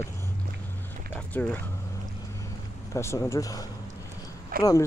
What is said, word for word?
after past one hundred. But I'm